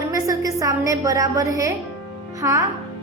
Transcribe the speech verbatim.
अन्वेषण के सामने बराबर है हाँ